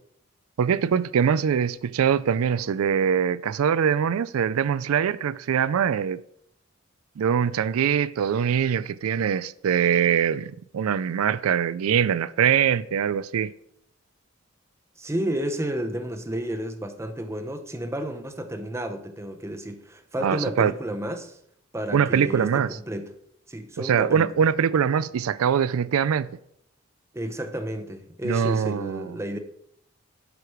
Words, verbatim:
Porque yo te cuento que más he escuchado también es el de Cazador de Demonios, el Demon Slayer, creo que se llama, eh, de un changuito, de un niño que tiene este, una marca guinda en la frente, algo así. Sí, ese el Demon Slayer es bastante bueno, sin embargo no está terminado, te tengo que decir. Ah, Falta o sea, una fal- película más para una que película esté más. completo. Sí, O solo sea, falta una, una. una película más y se acabó definitivamente. Exactamente, esa es el- No. la idea.